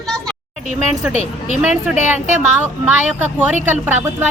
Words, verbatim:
demands day demands day అంటే మా మా యొక్క కోరికలు ప్రభుత్వానికి